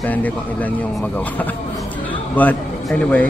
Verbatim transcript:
Depende kung ilan yung magawa. But anyway,